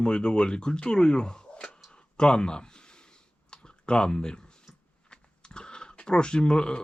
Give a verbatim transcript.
доволі культурою. Канна. Канни. В прошлім